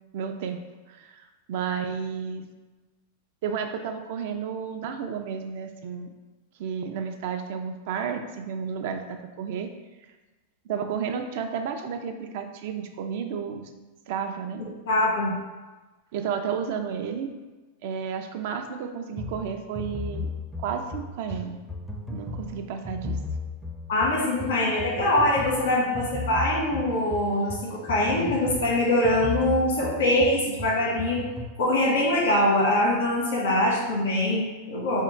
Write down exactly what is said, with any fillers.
meu tempo. Mas teve uma época que eu tava correndo na rua mesmo, né? Assim, que na minha cidade tem alguns parques, tem alguns lugares que dá pra correr. Eu tava correndo, eu tinha até baixado aquele aplicativo de corrida, o Strava, né? Tava. E eu tava até usando ele. É, acho que o máximo que eu consegui correr foi quase cinco quilômetros. Não consegui passar disso. Ah, mas cinco quilômetros é legal. Aí você vai, você vai no, no cinco quilômetros, você vai melhorando o seu pace devagarinho. Correr é bem legal, ajuda na ansiedade também. Eu gosto.